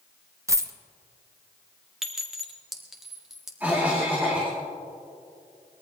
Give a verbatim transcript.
(no speech)